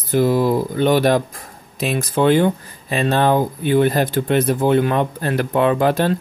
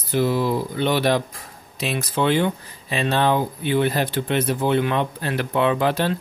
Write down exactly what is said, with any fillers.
to load up things for you, and now you will have to press the volume up and the power button